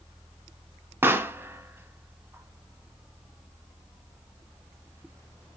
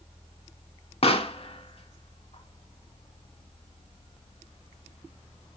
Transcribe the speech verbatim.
(no speech)